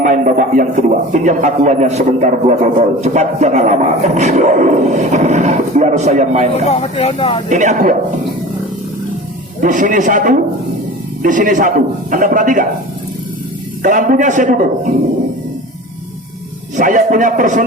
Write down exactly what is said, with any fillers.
Main babak yang kedua. Pinjam akuannya sebentar dua botol. Cepat, jangan lama. Biar saya mainkan. Ini akuan. Di sini satu, di sini satu. Anda perhatikan. Kelampunya saya tutup. Saya punya personil.